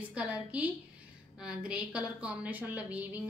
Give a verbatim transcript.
colour की grey colour combination लो weaving